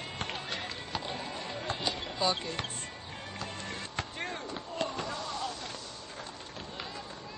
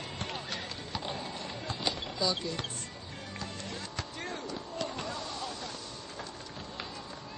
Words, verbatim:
Fuck it.